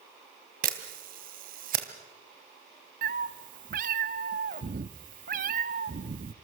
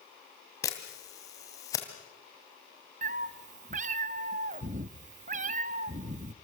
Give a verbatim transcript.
(no speech)